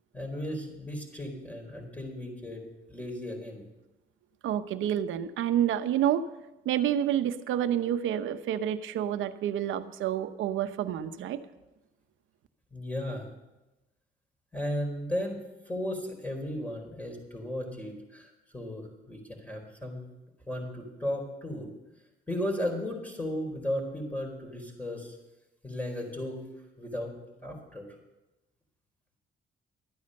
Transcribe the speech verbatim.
and we'll be strict and until we get lazy again. Okay, deal then. And uh, you know, maybe we will discover a new fav- favorite show that we will observe over for months, right? Yeah, and then force everyone else to watch it so we can have someone to talk to. Because a good show without people to discuss is like a joke without laughter.